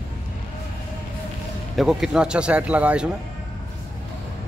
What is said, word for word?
देखो कितना अच्छा सेट लगा इसमें।